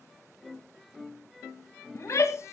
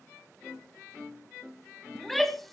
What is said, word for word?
Miss